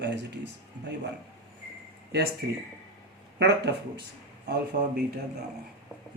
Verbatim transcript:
as it is by one. S three, product of roots alpha, beta, gamma.